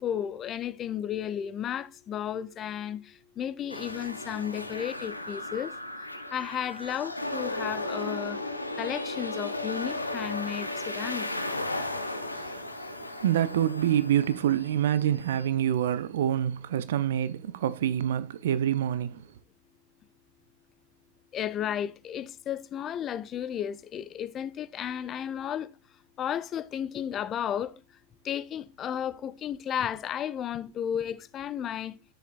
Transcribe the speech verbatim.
Oh, anything really. Max bowls and maybe even some decorative pieces. I had loved to have a collections of unique handmade ceramics. That would be beautiful. Imagine having your own custom made coffee mug every morning. Eh, Right, it's a small luxurious, i- isn't it? And I'm all also thinking about taking a cooking class. I want to expand my